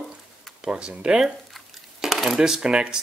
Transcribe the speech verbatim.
plugs in there, and this connects